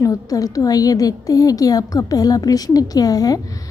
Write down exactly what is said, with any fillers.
उत्तर। तो आइए देखते हैं कि आपका पहला प्रश्न क्या है।